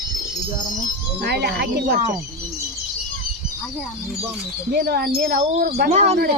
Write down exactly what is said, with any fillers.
ಹಾಕಿ ಬರ್ತೀನಿ ನೀನು ನೀನು ಅವ್ರು ಬಂದ